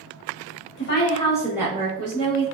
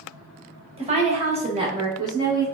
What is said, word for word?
To find a house in that work was no